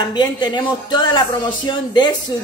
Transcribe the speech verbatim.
También tenemos toda la promoción de su